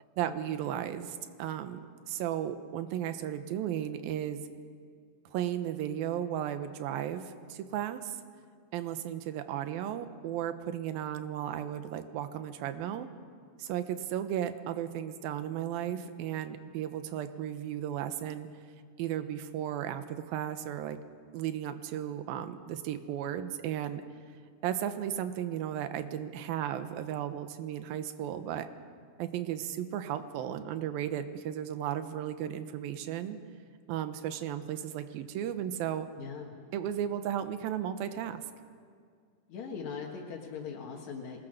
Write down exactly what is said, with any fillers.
that we utilized. Um, so one thing I started doing is playing the video while I would drive to class and listening to the audio, or putting it on while I would like walk on the treadmill, so I could still get other things done in my life and be able to like review the lesson either before or after the class, or like leading up to um, the state boards. And that's definitely something, you know, that I didn't have available to me in high school, but I think is super helpful and underrated because there's a lot of really good information, um, especially on places like YouTube. And so Yeah. it was able to help me kind of multitask. Yeah, you know, I think that's really awesome that